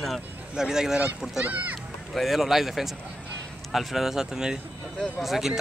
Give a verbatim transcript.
No. David Aguilar, portero. Redelo, live, defensa. Alfredo Soto, medio. José Quintana.